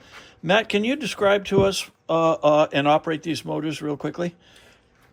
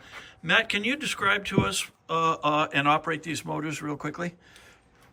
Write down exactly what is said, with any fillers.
Matt, can you describe to us uh, uh, and operate these motors real quickly?